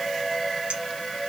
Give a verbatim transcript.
(no speech)